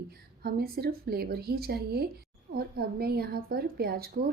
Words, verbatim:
हमें सिर्फ फ्लेवर ही चाहिए। और अब मैं यहाँ पर प्याज को